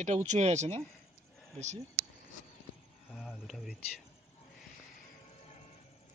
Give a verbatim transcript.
এটা উঁচু হয়ে আছে না বেশি? হ্যাঁ দুটো ব্রিজ।